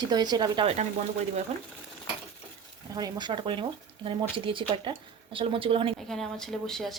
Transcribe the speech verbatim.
সিদ্ধ হয়েছে লাবিটা, এটা আমি বন্ধ করে দিব। এখন এখন এই মশলাটা করে নেব। এখানে মরচি দিয়েছি কয়েকটা, আসলে মরচিগুলো অনেক। এখানে আমার ছেলে বসে আছে,